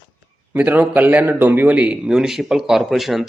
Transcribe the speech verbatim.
मित्रांनो, Kalyan Dombivli municipal corporation